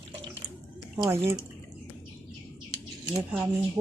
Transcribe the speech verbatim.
พ่อยายยายพามี